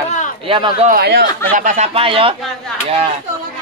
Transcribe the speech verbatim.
Iya, monggo, ayo sapa-sapa yo. Ya.